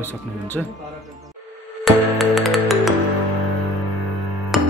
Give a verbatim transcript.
सक्नुहुन्छ।